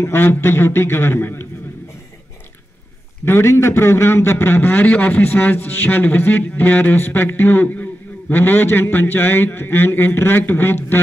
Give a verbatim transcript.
of the U T government. During the program, the Prabhari officers shall visit their respective village and panchayat and interact with the